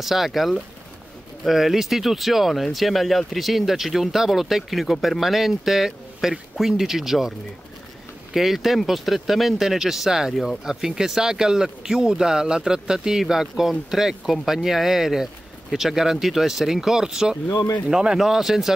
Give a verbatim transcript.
Sacal, eh, l'istituzione insieme agli altri sindaci di un tavolo tecnico permanente per quindici giorni, che è il tempo strettamente necessario affinché Sacal chiuda la trattativa con tre compagnie aeree che ci ha garantito essere in corso. Il nome? Il nome? No, senza